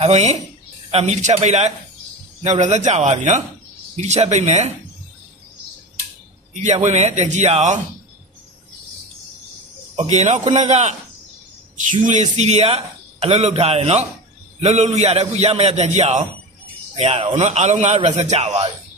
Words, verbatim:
အခုရင်အမီတစ်ချက်ပိတ်လိုက်နောက် result ကြပါပြီနော်မီတစ်ချက်ပိတ်မယ်ဒီပြဖွင့်မယ်တက်ကြည့်အောင်โอเคနော်ခုနက U တွေ C တွေကအလုပ်လုပ်ထားတယ်နော်လုပ်လုပ်လို့ရတယ်အခုရမရပြန်ကြည့်အောင်မရတော့နော်အားလုံးက result ကြပါပြီ